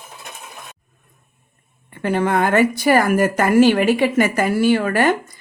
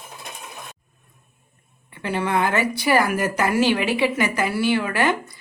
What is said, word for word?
இப்போ நம்ம அரைச்ச அந்த தண்ணி வடிகட்டின தண்ணியோட